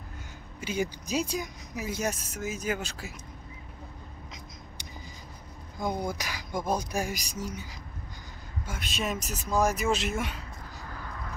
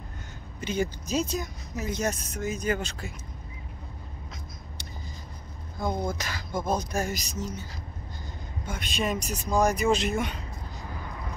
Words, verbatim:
приедут дети, Илья со своей девушкой. Вот, поболтаю с ними, пообщаемся с молодежью.